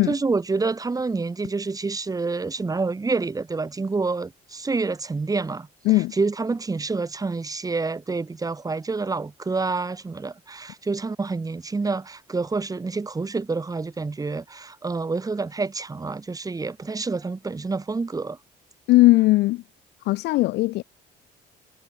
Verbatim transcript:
就嗯。是我觉得他们的年纪就是其实是蛮有阅历的，对吧？经过岁月的沉淀嘛，嗯。其实他们挺适合唱一些对，比较怀旧的老歌啊什么的。就唱那种很年轻的歌，或是那些口水歌的话，就感觉，呃，违和感太强了，就是也不太适合他们本身的风格。嗯，好像有一点。